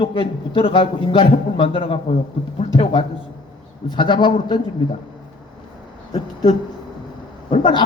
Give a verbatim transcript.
붙들어가고 인간의 뿔 만들어갖고요 불태워가지고 사자밥으로 던집니다. 얼마나